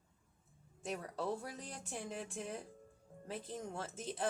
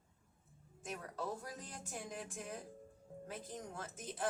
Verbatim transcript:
They were overly attentive, making what the